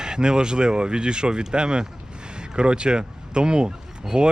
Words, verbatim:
неважливо, відійшов від теми. Коротше, тому